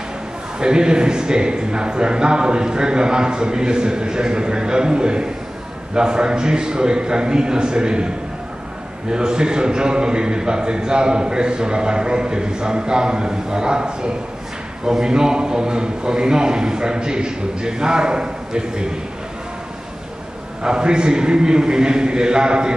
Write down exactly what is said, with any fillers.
Fedele Fischetti nacque a Napoli il trenta marzo millesettecentotrentadue da Francesco e Candina Severino. Nello stesso giorno venne battezzato presso la parrocchia di Sant'Anna di Palazzo con i, no, con, con i nomi di Francesco, Gennaro e Fedele. Apprese i primi rudimenti dell'arte